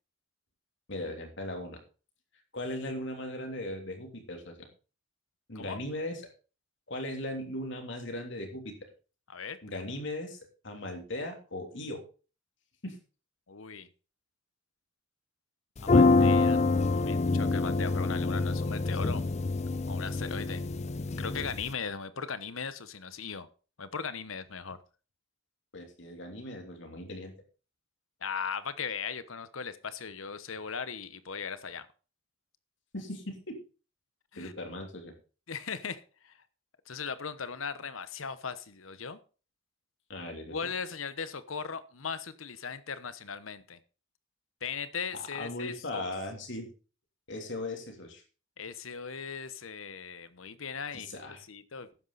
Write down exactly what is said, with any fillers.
Mira, ya está la una. ¿Cuál es la luna más grande de, de Júpiter, socio? ¿Cómo? Ganímedes. ¿Cuál es la luna más grande de Júpiter? A ver. ¿Ganímedes, Amaltea o Io? Uy. Amaltea. He dicho que Amaltea, pero una luna no es un meteoro o un asteroide. Creo que Ganímedes, me voy por Ganímedes o si no es Io. Me voy por Ganímedes mejor. Pues si es Ganímedes, pues yo muy inteligente. Ah, para que vea, yo conozco el espacio, yo sé volar y, y puedo llegar hasta allá. Qué Superman, socio. Entonces le voy a preguntar una demasiado fácil, ¿o yo? Ah, ¿Cuál es la señal de socorro más utilizada internacionalmente? T N T, C S S. Ah, muy fácil. S O S, socio. S O S, muy bien ahí, socito.